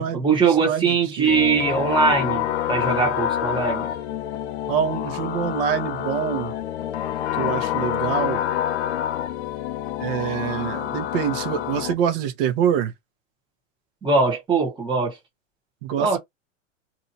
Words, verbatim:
Algum jogo assim de online pra jogar com os colegas? Ó, um jogo online bom que eu acho legal. É... Depende. Se você gosta de terror? Gosto, pouco, gosto. Gosto. Gosto.